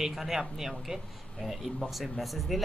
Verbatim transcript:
এখানে আপনি আমাকে ইনবক্সে মেসেজ দিলে